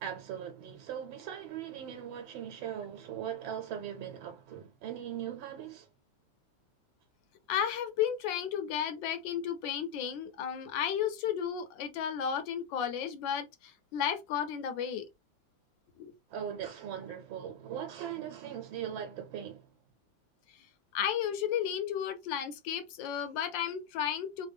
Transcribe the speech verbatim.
Absolutely. So, beside reading and watching shows, what else have you been up to? Any new hobbies? I have been trying to get back into painting. Um, I used to do it a lot in college, but life got in the way. Oh, that's wonderful. What kind of things do you like to paint? I usually lean towards landscapes, uh, but I'm trying to